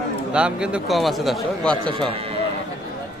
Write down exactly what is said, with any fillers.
দাম কিন্তু কম আছে দর্শক, বাচ্চা সব।